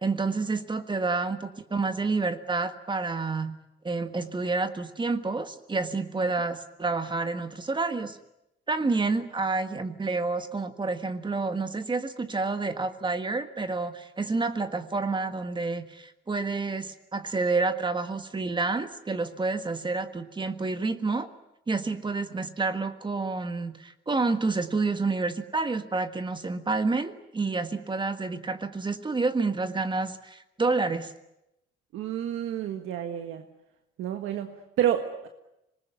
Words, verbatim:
Entonces esto te da un poquito más de libertad para em, estudiar a tus tiempos y así puedas trabajar en otros horarios. También hay empleos como por ejemplo, no sé si has escuchado de Outlier, pero es una plataforma donde puedes acceder a trabajos freelance que los puedes hacer a tu tiempo y ritmo y así puedes mezclarlo con, con tus estudios universitarios para que no se empalmen y así puedas dedicarte a tus estudios mientras ganas dólares. Mm, ya, ya, ya. No, bueno, pero